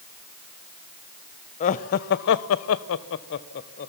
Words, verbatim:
(no speech)